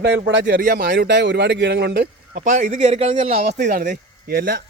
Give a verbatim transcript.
ഉൾപ്പെടെ ചെറിയ മാനുട്ടായ ഒരുപാട് കീടങ്ങളുണ്ട്. അപ്പോൾ ഇത് കയറി കളഞ്ഞുള്ള അവസ്ഥ ഇതാണ്. ഇല